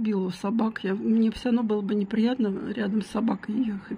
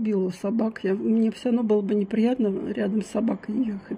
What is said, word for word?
Любила собак. Я, мне все равно было бы неприятно рядом с собакой ехать.